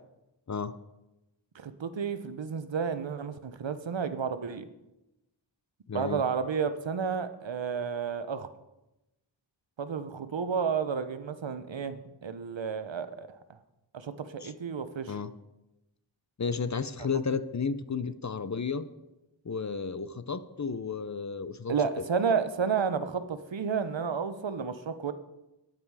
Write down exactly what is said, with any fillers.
اه. خطتي في البيزنس ده ان انا مثلا خلال سنه اجيب عربيه، بعد جميل. العربيه بسنه آه، اخطب. فتره الخطوبه اقدر اجيب مثلا ايه ال- آه، اشطب شقتي وافرشها. اه ماشي، انت عايز في خلال ثلاث سنين تكون جبت عربية و- وخطبت و- وشطبت لا، شقتك. سنه سنه انا بخطط فيها ان انا اوصل لمشروع كويس.